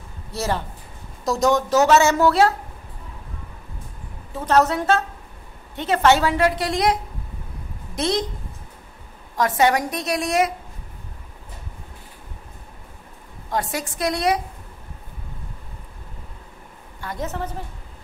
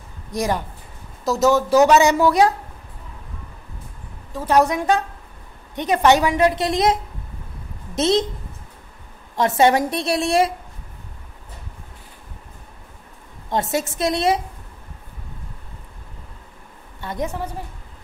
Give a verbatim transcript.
ये रहा, तो दो दो बार एम हो गया टू थाउजेंड का, ठीक है। फाइव हंड्रेड के लिए डी और सेवेंटी के लिए और सिक्स के लिए, आ गया समझ में।